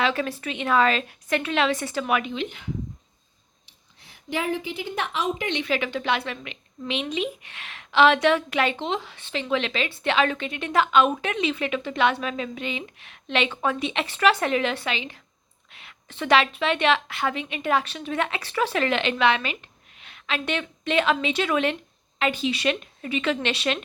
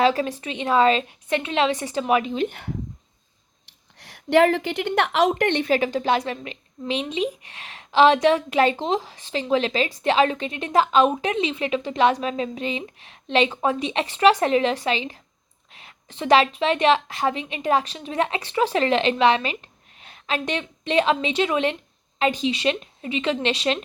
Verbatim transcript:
biochemistry in our central nervous system module. They are located in the outer leaflet of the plasma membrane. Mainly uh, the glycosphingolipids, they are located in the outer leaflet of the plasma membrane, like on the extracellular side. So that's why they are having interactions with the extracellular environment, and they play a major role in adhesion, recognition,